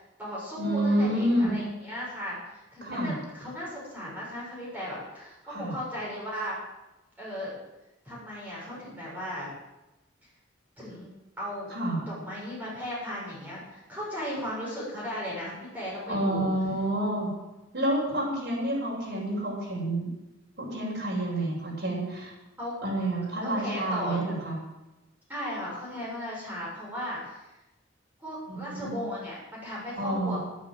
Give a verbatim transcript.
ต่อสู้อืตั้งแต่เด็กอะไรอย่างมเงี้ยค่ะถึงแม้ค่ะแต่เขาน่าสงสารนะคะคาริแต่แบบก็คงเข้าใจค่ะเลยว่าเออทำไมอ่ะเขาถึงแบบว่าถึงเอาค่ะดอกไม้นี่มาแพร่พันธุ์อย่างเงี้ยเข้าใจความรู้สึกเขาได้เลยนะพี่แต่ต้องไปอ๋ดูอแล้วความแค้นที่เขาแค้นนี่เขาแค้นเขาแค้นใครยังไงอะคะแค้นเขาอะไรอะพระเขาราชาแค้นต่ออย่างเงี้ยเหรอคะใช่ค่ะเขาแค้นพระราชาเพราะว่าพวกอืราชวงศ์มเนี่ยมันทำให้อ๋อครอบครัว